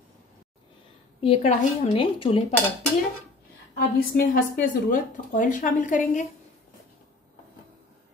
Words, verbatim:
ये कढ़ाई हमने चूल्हे पर रख दी है। अब इसमें हस्बे ज़रूरत ऑयल शामिल करेंगे।